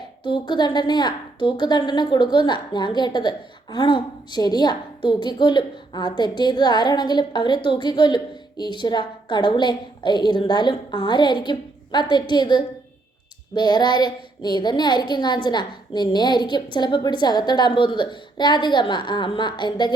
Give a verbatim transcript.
തൂക്കുദണ്ഡനയാ തൂക്കുദണ്ഡന കൊടുക്കുമെന്നാ ഞാൻ കേട്ടത്. ആണോ? ശരിയാ, തൂക്കിക്കൊല്ലും. ആ തെറ്റ് ചെയ്തത് ആരാണെങ്കിലും അവരെ തൂക്കിക്കൊല്ലും. ഈശ്വര കടവുളെ, ഇരുന്നാലും ആരായിരിക്കും ആ തെറ്റ് ചെയ്ത്? വേറെ ആര്? നീ തന്നെ ആയിരിക്കും കാഞ്ചന. നിന്നെ ആയിരിക്കും ചിലപ്പോൾ പിടിച്ചകത്തിടാൻ പോകുന്നത്. രാധിക അമ്മ അമ്മ എന്തൊക്കെ